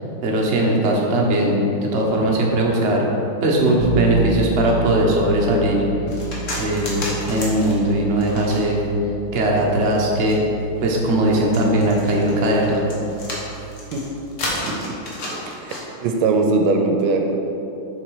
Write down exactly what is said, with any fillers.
Pero sí, en el caso también, de todas formas, siempre buscar pues, sus beneficios para poder sobresalir eh, en el mundo y no dejarse quedar atrás, que pues como dicen también, al caído caerle. Estamos totalmente de acuerdo.